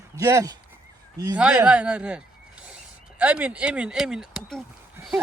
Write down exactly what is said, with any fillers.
Gel. İzle. Hayır hayır hayır hayır. Emin emin emin. Dur.